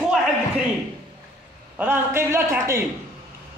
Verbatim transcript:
واحد الكريم راه القبله تعقيم.